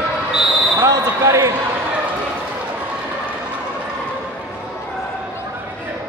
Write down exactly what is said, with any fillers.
Браво, Захари!